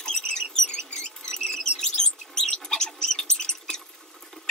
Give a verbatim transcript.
(no speech)